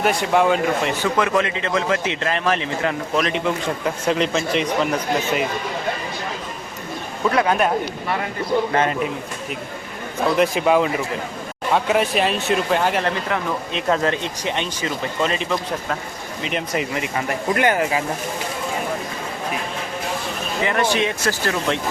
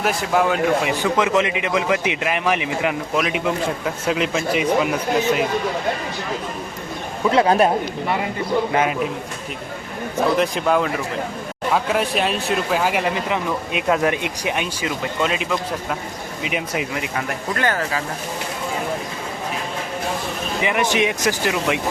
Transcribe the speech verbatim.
चौदाशे बावन्न रुपये सुपर क्वालिटी डबल पत्ती ड्राय माल आहे मित्रांनो. क्वालिटी बघू शकता सगळे पंचेचाळीस पन्नास प्लस साईज. कुठला कांदा नारायण टेमीचा ठीक आहे. चौदाशे बावन्न रुपये. अकराशे ऐंशी रुपये हा गेला मित्रांनो एक हजार एकशे ऐंशी रुपये. क्वालिटी बघू शकता मीडियम साईजमध्ये कांदा आहे. कुठला कांदा तेराशे एकसष्ट रुपये.